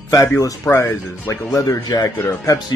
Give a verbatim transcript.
fabulous prizes like a leather jacket or a Pepsi